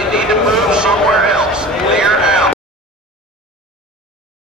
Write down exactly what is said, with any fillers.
Need to move somewhere else. Clear now.